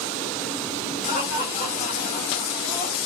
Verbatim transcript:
(no speech)